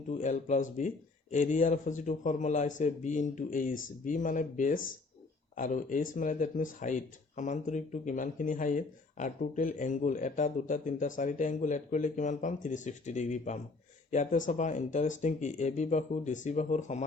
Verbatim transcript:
into L plus B. Area of the formula is B into H. B মানে base আৰু H মানে that means height. সমান্তৰিক to কিমানখিনি height আৰু total angle এটা দুটা তিনটা চাৰিটা angle add কৰিলে কিমান পাম three sixty degree পাম। ইয়াতে সবা interesting কি A B বাহু D C বাহুৰ সমান